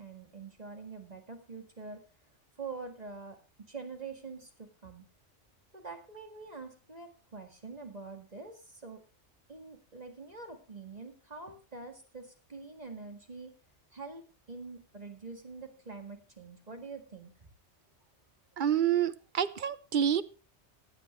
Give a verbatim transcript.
and ensuring a better future for uh, generations to come. So that made me ask you a question about this. So, in like in your opinion, how does this clean energy help in reducing the climate change? What do you think? Um, I think clean